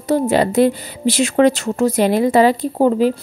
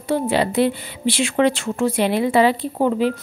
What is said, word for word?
তো যাদের বিশেষ করে ছোট চ্যানেল তারা কি করবে,